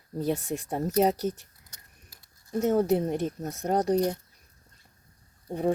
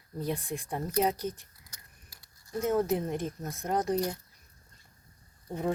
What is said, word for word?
м'ясиста м'якіть. Не один рік нас радує.